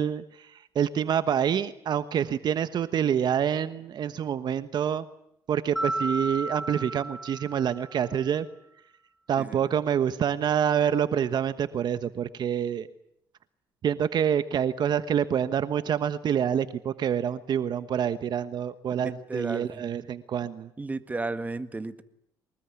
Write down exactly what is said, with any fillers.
el team up ahí, aunque sí tiene su utilidad en, en su momento, porque pues sí amplifica muchísimo el daño que hace Jeff. Tampoco me gusta nada verlo precisamente por eso, porque siento que, que hay cosas que le pueden dar mucha más utilidad al equipo que ver a un tiburón por ahí tirando bolas de hielo Literal, de vez en cuando. literalmente, lit-